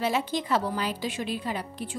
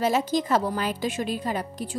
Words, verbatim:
বেলা কি খাবো, মায়ের তো শরীর খারাপ, কিছু